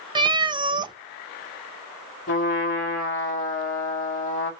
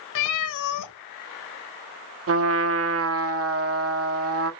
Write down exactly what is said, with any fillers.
Meow.